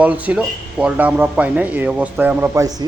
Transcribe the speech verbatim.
Call ছিল, কলটা আমরা পাই নাই, এই অবস্থায় আমরা পাইছি।